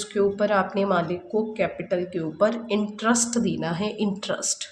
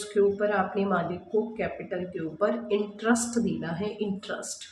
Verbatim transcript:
उसके ऊपर आपने मालिक को कैपिटल के ऊपर इंटरेस्ट देना है, इंटरेस्ट।